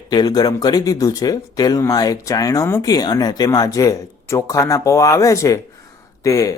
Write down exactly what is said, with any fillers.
તેલ ગરમ કરી દીધું છે. તેલમાં એક ચાયણો મૂકી અને તેમાં જે ચોખાના પૌવા આવે છે તે